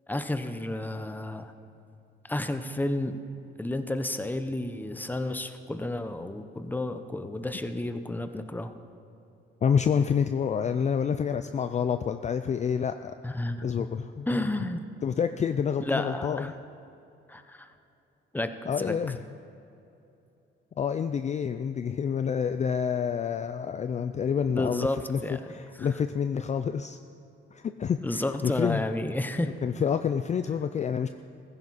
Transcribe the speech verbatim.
آخر آخر فيلم اللي أنت لسه قايل لي ثانوس وكلنا وكله وده شرير وكلنا بنكرهه. ما مش هو انفينيتي وور انا ولا فاكر اسماء غلط ولا تعرف ايه؟ لا اصبر. انت متاكد ان انا غلطان لا، غلطان؟ اه ركز ركز. اه اند جيم اند جيم انا ده. انا تقريبا اه لفت بالظبط لفت يعني. لفت مني خالص. بالظبط أنا والفيلم يعني. كان في اه كان انفينيتي وور يعني مش